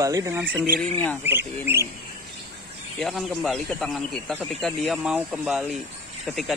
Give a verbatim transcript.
Kembali dengan sendirinya seperti ini. Dia akan kembali ke tangan kita ketika dia mau kembali. Ketika